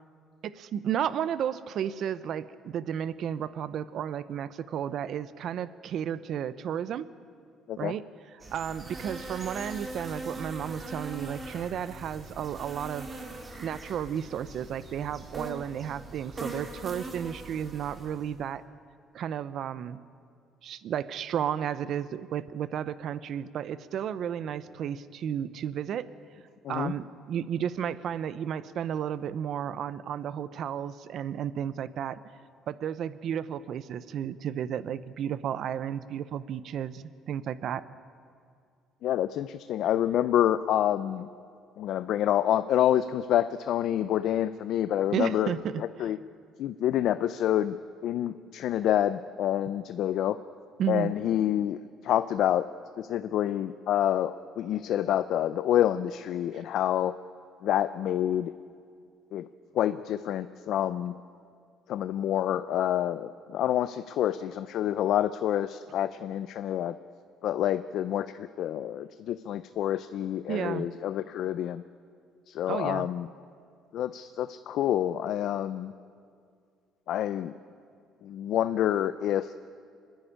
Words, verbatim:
It's not one of those places like the Dominican Republic or like Mexico that is kind of catered to tourism, Okay. right? Um, because from what I understand, like what my mom was telling me, like Trinidad has a, a lot of natural resources. Like they have oil and they have things. So their tourist industry is not really that kind of um, sh- like strong as it is with with other countries. But it's still a really nice place to to visit. Mm-hmm. Um, you, you just might find that you might spend a little bit more on on the hotels and and things like that. But there's like beautiful places to to visit, like beautiful islands, beautiful beaches, things like that. Yeah, that's interesting. I remember, um, I'm going to bring it all on. It always comes back to Tony Bourdain for me, but I remember actually he did an episode in Trinidad and Tobago, mm-hmm. and he talked about specifically uh, what you said about the, the oil industry and how that made it quite different from some of the more, uh, I don't want to say touristy, because I'm sure there's a lot of tourist action in Trinidad, but like the more tr- uh, traditionally touristy areas yeah. of the Caribbean. So oh, yeah. um, that's that's cool. I um I wonder if